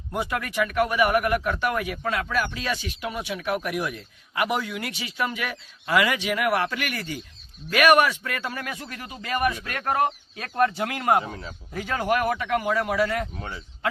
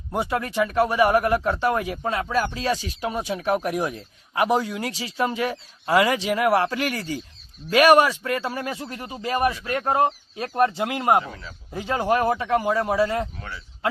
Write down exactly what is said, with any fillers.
Most ઓફલી છંટકાવ બધા અલગ અલગ કરતા હોય છે, પણ આપણે આપણી આ સિસ્ટમનો છંટકાવ કર્યો છે. આ બહુ યુનિક સિસ્ટમ છે. આને જેને વાપરી લીધી બે વાર સ્પ્રે, તમને મેં શું કીધું તું, બે વાર સ્પ્રે કરો, એક વાર જમીનમાં આપો, રિઝલ્ટ હોય સો ટકા મળે મળે ને મળે.